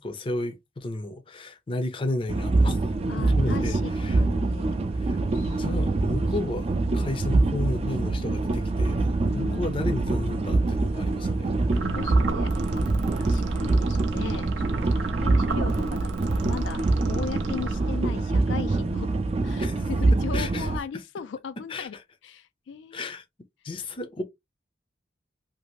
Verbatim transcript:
こう背負うことにもなりかねないなとああ、確思うので、かに。じゃあ向こうは会社の方の方の人が出てきて、向こうは誰に頼むんだっていうのがありましたね。確かにですね。給料とかだとまだ公にしてない社外費の情報ありそう。危ない。えー、実際お